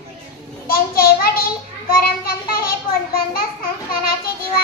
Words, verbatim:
त्यांचे वडील करमचंद हे पोतबंदर संस्थानाचे दिवाण